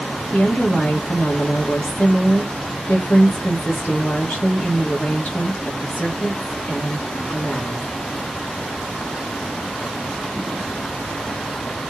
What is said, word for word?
The underlying phenomena were similar, difference consisting largely in the arrangement of the circuits and the lens.